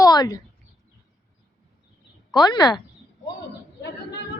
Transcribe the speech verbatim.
Gol. Gol mü?